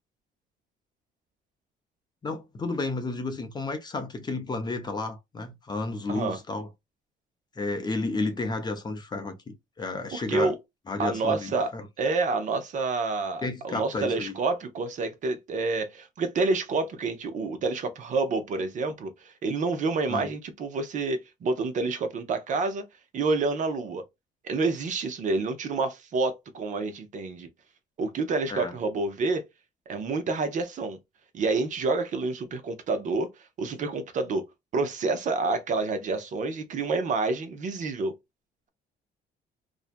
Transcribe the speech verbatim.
Não, tudo bem, mas eu digo assim, como é que sabe que aquele planeta lá, né, a anos-luz e Aham. tal, é, ele, ele tem radiação de ferro aqui? É, Porque chega o, a radiação de de nossa ferro. é a nossa Quem que o nosso capta isso aí? telescópio consegue ter, é, porque telescópio que a gente o, o telescópio Hubble, por exemplo, ele não vê uma Hum, imagem tipo você botando um telescópio na tua casa e olhando a Lua. É, não existe isso nele, ele não tira uma foto como a gente entende. O que o telescópio é, Hubble vê é muita radiação. E aí a gente joga aquilo em um supercomputador, o supercomputador processa aquelas radiações e cria uma imagem visível.